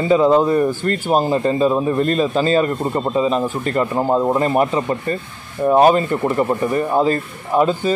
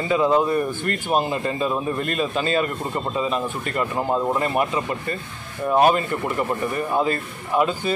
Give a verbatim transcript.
Tender அதாவது sweets வாங்கின tender வந்து வெளியில் தனியாருக்கு கொடுக்கப்பட்டதை நாங்கள் சுட்டி காட்டினோம். அது உடனே மாற்றப்பட்டு ஆவினுக்கு கொடுக்கப்பட்டது. அதை அடுத்து